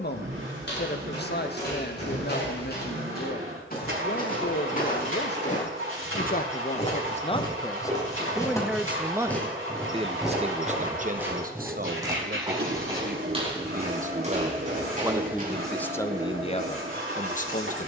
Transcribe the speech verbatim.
moment, get a precise glance where nothing mentioned the war. When or where the war starts, it's often the one focused, not the prince, who inherits the money. Clearly distinguished that gentleness of soul that replicates the beauty of Venus and wealth, one of whom exists only in the other, and responds to